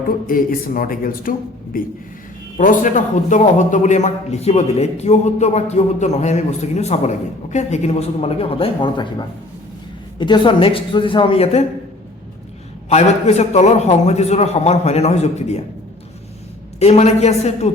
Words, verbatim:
Two A is not equals to B. প্ৰশ্ন এটা শুদ্ধ বা অশুদ্ধ বুলি আমাক লিখিব দিলে কিয় শুদ্ধ বা কিয় শুদ্ধ নহয় আমি বস্তুখিনি চাব লাগে। অ'কে, সেইখিনি বস্তু তোমালোকে সদায় মনত ৰাখিবা। এতিয়া চোৱা নেক্সট যদি চাওঁ আমি ইয়াতে ফাইভত কৈছে তলৰ সংহতিযোৰৰ সমান হয়নে নহয় যুক্তি দিয়া। এই মানে কি আছে টু